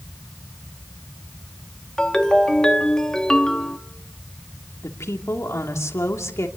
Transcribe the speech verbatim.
The people on a slow skip